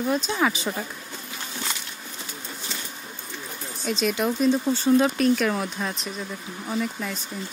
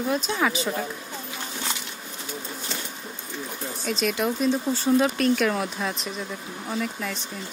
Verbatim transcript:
হচ্ছে আটশো টাকা। এই যে এটাও কিন্তু খুব সুন্দর পিঙ্কের মধ্যে আছে, যে দেখুন অনেক নাইস কিন্তু।